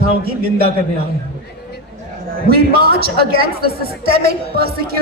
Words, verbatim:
की निंदा करने आए हैं। We march against the systemic persecution